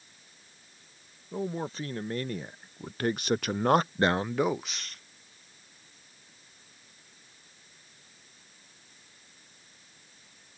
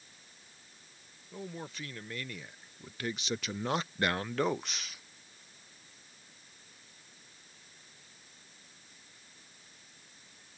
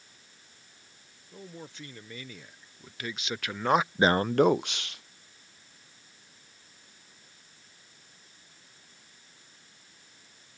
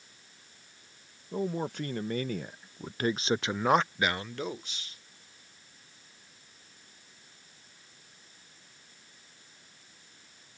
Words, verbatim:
No morphine maniac would take such a knockdown dose.